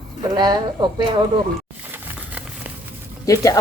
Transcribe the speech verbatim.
เวลาออกไปเอาดมเดี๋ยวจะเอา